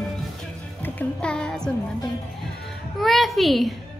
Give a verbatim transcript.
The compass with my baby. Raffy!